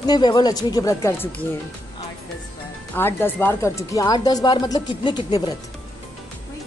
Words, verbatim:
कितने वैभव लक्ष्मी के व्रत कर चुकी हैं? आठ दस बार आठ दस बार कर चुकी हैं। आठ दस बार मतलब कितने कितने व्रत?